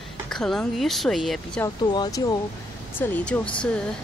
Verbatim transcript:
可能雨水也比较多，就这里就是